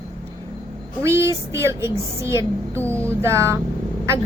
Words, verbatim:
we still exceed to the ag